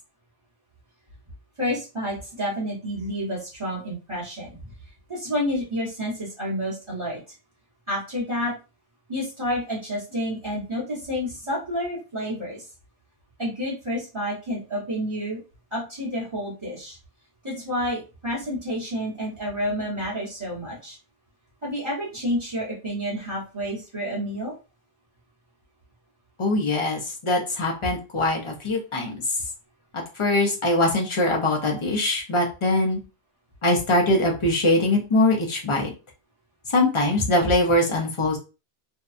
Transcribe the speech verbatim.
First bites definitely leave a strong impression. That's when you, your senses are most alert. After that, you start adjusting and noticing subtler flavors. A good first bite can open you up to the whole dish. That's why presentation and aroma matter so much. Have you ever changed your opinion halfway through a meal? Oh, yes, that's happened quite a few times. At first, I wasn't sure about a dish, but then I started appreciating it more each bite. Sometimes the flavors unfold